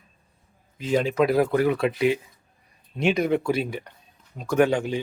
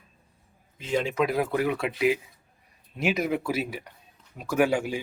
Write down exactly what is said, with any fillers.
ಈ ಅಣಿಪಾಡಿರೋ ಕುರಿಗಳು ಕಟ್ಟಿ ನೀಟಿರ್ಬೇಕು ಕುರಿ ಹಿಂಗೆ ಮುಖದಲ್ಲಾಗಲಿ